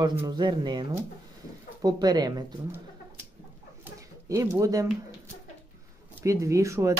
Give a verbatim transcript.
кожну зернину по периметру. І будемо підвішувати